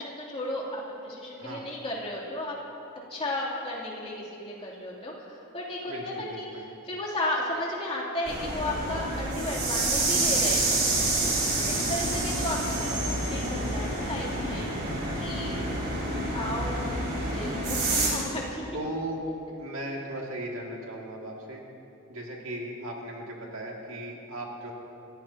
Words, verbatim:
Decision तो छोड़ो, आप डिसीज़न के लिए हाँ, नहीं कर रहे होते हो, आप अच्छा करने के लिए किसी के लिए कर रहे होते हो। बट एक होता है ना बिल्कुल, कि बिल्कुल। फिर वो सा समझ में आता है कि वो आपका अंडू एडवांटेज ही ले रहे हैं। तो इस तरह से भी तो आपको फिर उनको ये समझाना टाइमिंग में कि आओ, ये लो तो मैं थोड़ा-सा ये जानना चाहूँगा अब आपसे, जैसे कि आपने मुझे बताया कि आप जो